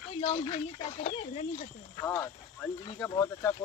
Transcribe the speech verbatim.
Long journey तय करिए running करते हैं। हाँ अंजलि का बहुत अच्छा